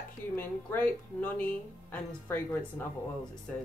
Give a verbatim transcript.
cumin, grape, noni, and fragrance and other oils, it says.